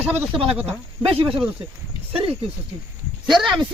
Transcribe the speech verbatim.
সাবে দোস্তে বালা কথা বেশি ভাষা বলছে সেরে কি হচ্ছে সেরে আমি